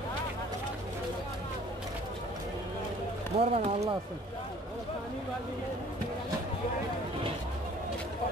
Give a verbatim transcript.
Merhaba, Allah olsun.